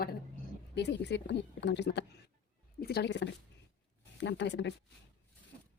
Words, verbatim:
Water వేసి mixie పెట్టుకుని పెట్టుకున్నాం ఫ్రెండ్స్. మొత్తం మిక్సీ చాలా వేసేస్తాం ఫ్రెండ్స్. ఇలా మొత్తం వేసేస్తాం ఫ్రెండ్స్.